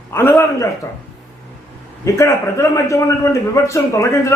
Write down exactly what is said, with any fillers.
అన్నదానం చేస్తారు. ఇక్కడ ప్రజల మధ్య ఉన్నటువంటి వివక్షను తొలగించడం